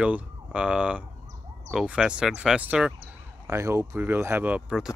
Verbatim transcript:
will uh, go faster and faster. I hope we will have a prototype